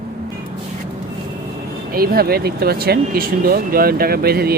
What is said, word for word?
এইভাবে দেখতে পাচ্ছেন কি সুন্দর জয়েন্টটাকে বেঁধে দিয়ে